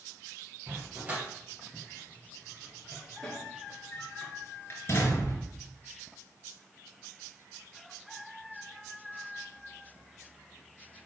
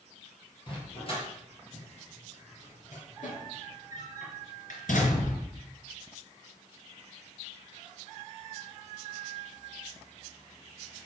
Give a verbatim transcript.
(no speech)